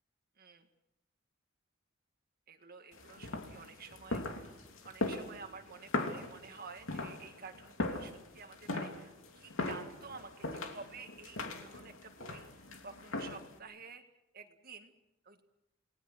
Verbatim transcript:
হুম। এগুলো এগুলো সত্যি অনেক সময় অনেক সময় আমার মনে পড়ে মনে হয় যে এই কার্টুনগুলো সত্যি আমাদের মানে কি টানতো আমাকে যে কবে এই ধরুন একটা বই কখনো সপ্তাহে একদিন ওই